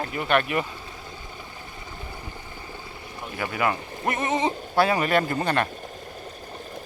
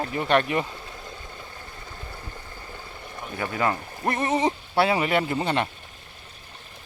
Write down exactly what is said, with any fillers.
อยู่คักอยู่นี่ครับพี่น้องอุ้ยอุ้ยอุ้ยปลายังเหลือแลนขึ้นเหมือนกันนะ